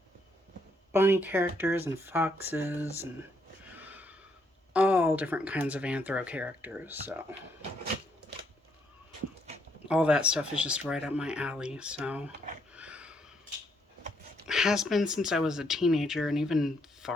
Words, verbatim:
bunny characters and foxes and all different kinds of Anthro characters. So all that stuff is just right up my alley. So has been since I was a teenager, and even